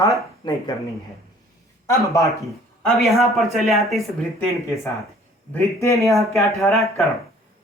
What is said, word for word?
नहीं करनी है। अब बाकी अब यहाँ पर चले आते इस भृत्येन के साथ। भृत्येन यह क्या ठहरा? कर्म।